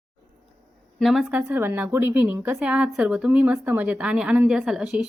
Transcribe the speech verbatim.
नमस्कार सर्वांना, good evening. कसे आहात सर्व? तुम्ही मस्त मजेत आणि आनंदी असाल अशी